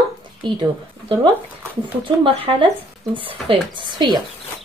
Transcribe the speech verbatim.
يدوب. دروك نفوتو لمرحله نصفيه بالتصفيه.